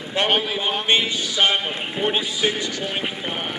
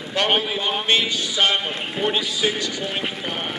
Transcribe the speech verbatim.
Following on beach, time of forty-six point five.